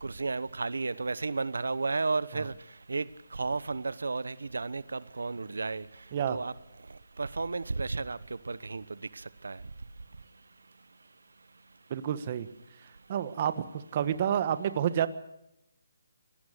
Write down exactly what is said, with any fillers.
कुर्सियाँ हैं वो खाली हैं, तो वैसे ही मन भरा हुआ है और फिर एक खौफ अंदर से और है कि जाने कब कौन उठ जाए, तो आप परफॉर्मेंस प्रेशर आपके ऊपर कहीं तो दिख सकता है। बिल्कुल सही। अब आप कविता आपने बहुत ज़्यादा